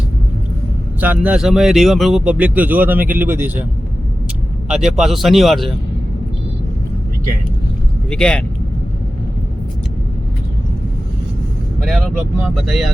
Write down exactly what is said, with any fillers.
સાંજના સમયે રિવરફ્રન્ટ ઉપર પબ્લિક તો જુઓ તમે કેટલી બધી છે. આજે પાછો શનિવાર છે, વીકેન્ડ વીકેન્ડ મને આનો બ્લોગમાં બતાવી.